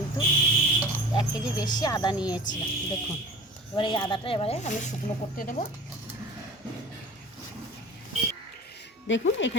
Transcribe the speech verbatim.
কিন্তু এক কেজি বেশি আদা নিয়েছিলাম। দেখুন এবারে এই আদাটা এবারে আমি শুকনো করতে দেবো। দেখুন এখানে